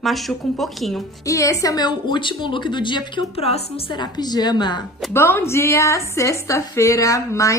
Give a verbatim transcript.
machuca um pouquinho. E esse é o meu último look do dia, porque o próximo será pijama. Bom dia, sexta-feira, mais